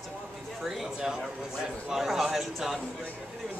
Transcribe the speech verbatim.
Free? No. Remember how hesitant?